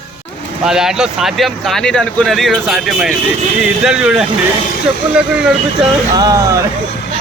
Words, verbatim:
మా దాంట్లో సాధ్యం కానిది అనుకున్నది ఈరోజు సాధ్యమైంది. ఈ ఇద్దరు చూడండి చెప్పులు లేకుండా నడిపించారు.